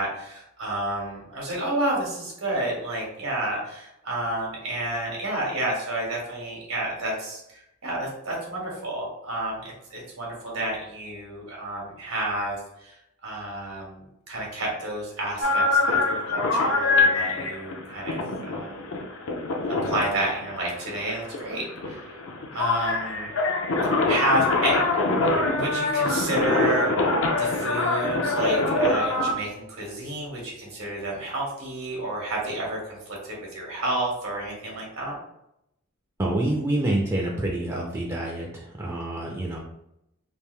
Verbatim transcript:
Um, I was like, "Oh, wow, this is good." Like, yeah. Um, and yeah, yeah, so I definitely yeah, that's yeah, that's that's wonderful. Um, it's it's wonderful that you, um, have, um, kinda kept those aspects of your culture and that you kind of, um, apply that in your life today. That's great. Um, have a would you consider the foods, like, uh, in Jamaican cuisine, would you consider them healthy, or have they ever conflicted with your health or anything like that? Uh, we we maintain a pretty healthy diet. Uh, you know,